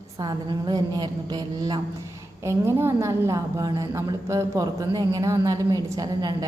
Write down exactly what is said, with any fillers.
സാധനങ്ങൾ തന്നെയായിരുന്നു കേട്ടോ എല്ലാം. എങ്ങനെ വന്നാലും ലാഭമാണ്. നമ്മളിപ്പോൾ പുറത്തുനിന്ന് എങ്ങനെ വന്നാലും മേടിച്ചാലും രണ്ടായിരം